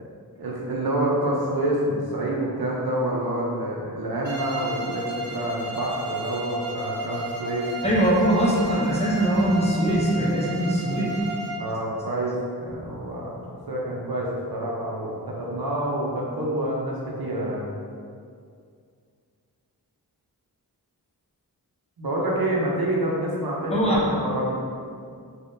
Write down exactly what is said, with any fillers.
الخ- اللي هو بتوع السويس وبورسعيد والكلام ده، ولا هو ال- العامة واللبس بتاع البحر دوت بتاع قناة السويس؟ ايوه هو اصلا اساسا هو من السويس، يعني اسمه السويس. اه كويس، يعني هو شخصية كان كويس الصراحة وافتقدناه، وكان قدوة لناس كتيرة يعني. بقول لك ايه، ما تيجي طب نسمع فيلم هو كده المرة دي؟